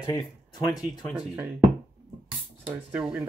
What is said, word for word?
twenty twenty. twenty twenty. So it's still in